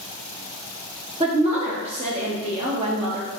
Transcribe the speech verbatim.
But Mother, said Andrea, when Mother